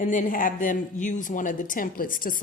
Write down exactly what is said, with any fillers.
and then have them use one of the templates to